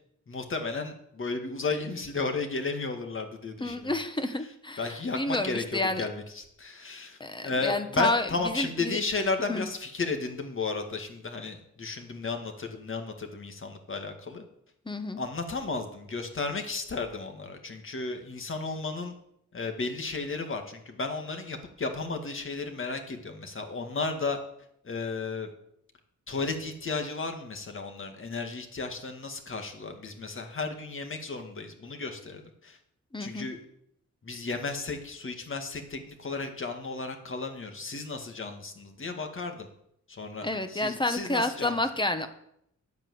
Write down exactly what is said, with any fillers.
Muhtemelen böyle bir uzay gemisiyle oraya gelemiyor olurlardı diye düşünüyorum. Belki yakmak Bilmiyorum işte gerekiyordur yani. gelmek için. Ee, Ee, yani ben ta tamam bizim şimdi dediğin bizim şeylerden Hı. biraz fikir edindim bu arada. Şimdi hani düşündüm ne anlatırdım ne anlatırdım insanlıkla alakalı. Hı hı. Anlatamazdım. Göstermek isterdim onlara. Çünkü insan olmanın e, belli şeyleri var. Çünkü ben onların yapıp yapamadığı şeyleri merak ediyorum. Mesela onlar da e, tuvalet ihtiyacı var mı mesela onların? Enerji ihtiyaçlarını nasıl karşılıyorlar? Biz mesela her gün yemek zorundayız. Bunu gösterirdim. Hı hı. Çünkü biz yemezsek, su içmezsek teknik olarak canlı olarak kalamıyoruz. Siz nasıl canlısınız diye bakardım. Sonra Evet yani siz sen siz nasıl kıyaslamak canlısınız? yani